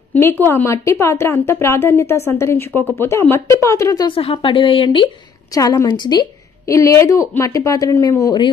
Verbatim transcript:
మీకు ఆ మట్టి పాత్ర అంత ప్రాధాన్యత సంతరించుకోకపోతే ఆ మట్టి పాత్రతో సహా పడివేయండి, చాలా మంచిది. లేదు మట్టి పాత్రను మేము